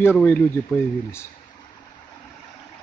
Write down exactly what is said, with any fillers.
первые люди появились.